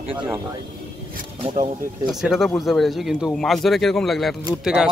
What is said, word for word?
KG হবে মোটামুটি। সেটা তো বুঝতে পেরেছি, কিন্তু মাছ ধরে কিরকম লাগলো এত দূর থেকে?